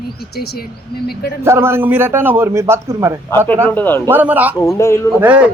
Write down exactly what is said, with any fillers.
మీకు ఇచ్చేసేయండి, మేము ఎక్కడ. సరే మరి మీరు ఎట్టన్నా పోరు, మీరు బతుకురు మరి. మరి మరి ఉండే ఇల్లు